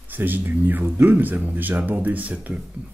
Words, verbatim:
Il s'agit du niveau deux. Nous avons déjà abordé cette